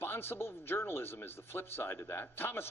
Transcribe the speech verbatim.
Responsible journalism is the flip side of that. Thomas